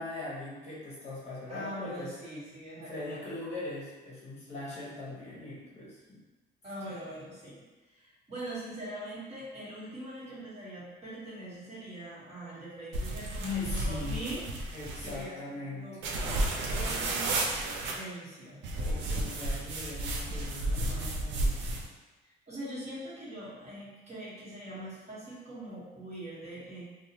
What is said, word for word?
de alguien que te estás Ah, apasionando, bueno, pues sí, sí, es Freddy verdad. Krueger es, es un slasher también y pues Ah, bueno, sí. bueno, sí. Bueno, sinceramente, el último en el que empezaría a pertenecer sería al de Freddy Krueger porque Ay, es como sí, Hill, que exactamente. no, buenísimo, buenísimo. O sea, yo siento que yo, eh, que, que sería más fácil como huir de, eh,